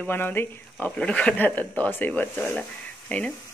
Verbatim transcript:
बनाउँदै अपलोड गर्दा त दसैँ बज्छ होला हैन।